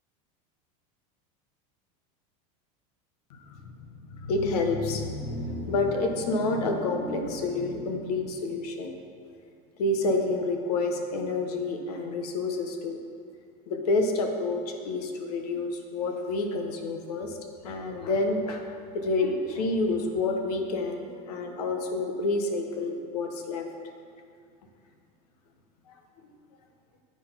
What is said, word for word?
It helps, but it's not a complex solu- complete solution. Recycling requires energy and resources too. The best approach is to reduce what we consume first and then re- reuse what we can and also recycle what's left.